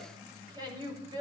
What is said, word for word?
Can you feel